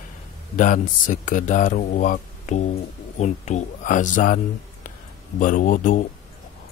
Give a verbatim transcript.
dan sekedar waktu untuk azan, berwudu,